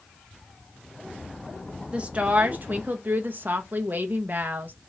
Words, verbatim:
The stars twinkled through the softly waving boughs.